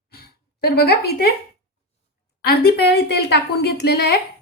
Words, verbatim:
तर बघा मी इथे अर्धी पेळी तेल टाकून घेतलेलं आहे